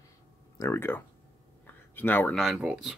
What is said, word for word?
There we go. So now we're at nine volts.